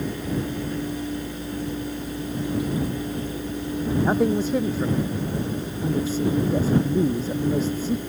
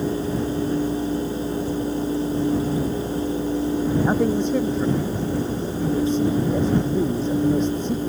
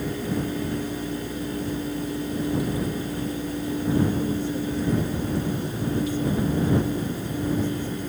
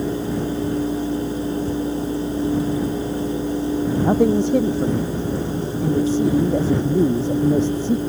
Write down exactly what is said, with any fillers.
Nothing is hidden from him, and it seemed as if news of the most secret